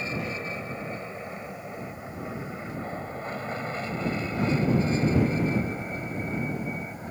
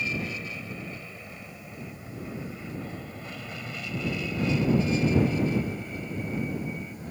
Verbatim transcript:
(no speech)